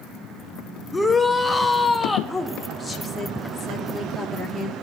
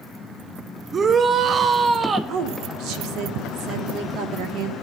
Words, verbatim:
Oh, she said, suddenly clapping her hand.